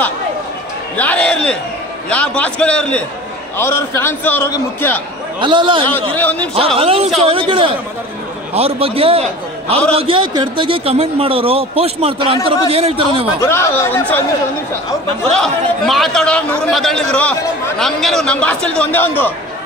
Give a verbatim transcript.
ಯಾರೇ ಇರಲಿ, ಯಾವ ಬಾಸ್ಗಳೇ ಇರಲಿ, ಅವ್ರವ್ರ ಫ್ಯಾನ್ಸ್ ಅವ್ರಿಗೆ ಮುಖ್ಯ. ಅಲ್ಲ ಅಲ್ಲ ಒಂದ್ ನಿಮಿಷ ಅವ್ರ ಬಗ್ಗೆ ಅವ್ರ ಬಗ್ಗೆ ಕೆಟ್ಟದಾಗಿ ಕಮೆಂಟ್ ಮಾಡೋರು ಪೋಸ್ಟ್ ಮಾಡ್ತಾರ ಅಂತರ ಬಗ್ಗೆ ಏನ್ ಹೇಳ್ತೀರ ನೀವು? ಮಾತಾಡೋ ನೂರು ಮಾತಾಡಿದ್ರು, ನಮ್ಗೆ ನಮ್ಮ ಭಾಷೆ ಒಂದೇ ಒಂದು